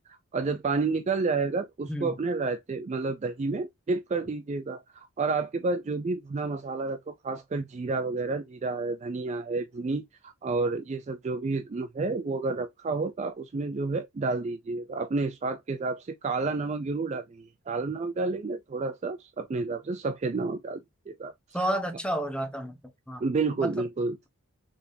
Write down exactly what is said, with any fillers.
और जब पानी निकल जाएगा उसको हम्म। अपने रायते मतलब दही में डिप कर दीजिएगा। और आपके पास जो भी भुना मसाला रखो, खासकर जीरा वगैरह, जीरा है, धनिया है भुनी, और ये सब जो भी है वो अगर रखा हो तो आप उसमें जो है डाल दीजिएगा अपने स्वाद के हिसाब से। काला नमक जरूर डालेंगे, काला नमक डालेंगे, थोड़ा सा अपने हिसाब से सफेद नमक डाल दीजिएगा। स्वाद अच्छा हो जाता मतलब, हाँ। बिल्कुल मतलब बिल्कुल।